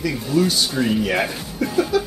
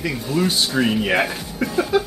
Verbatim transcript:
Big blue screen yet.